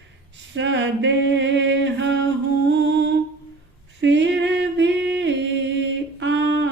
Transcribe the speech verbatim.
सदेह हूँ फिर भी